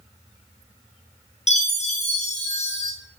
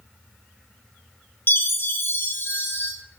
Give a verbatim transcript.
(no speech)